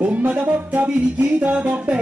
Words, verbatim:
Come da porta picchita, vabbè.